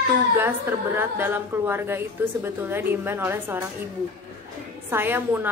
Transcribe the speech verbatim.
Tugas terberat dalam keluarga itu sebetulnya diemban oleh seorang ibu. Saya Muna